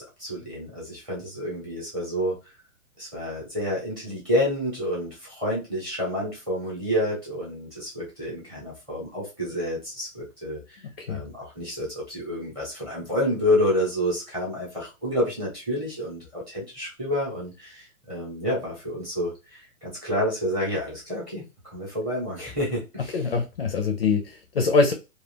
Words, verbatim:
abzulehnen. Also, ich fand es irgendwie es war so es war sehr intelligent und freundlich, charmant formuliert und es wirkte in keiner Form aufgesetzt. Es wirkte, Okay. ähm, auch nicht so, als ob sie irgendwas von einem wollen würde oder so. Es kam einfach unglaublich natürlich und authentisch rüber und, ähm, ja, war für uns so ganz klar, dass wir sagen: „Ja, alles klar, okay, dann kommen wir vorbei morgen.“ Okay, ja. Das ist also die das Äußere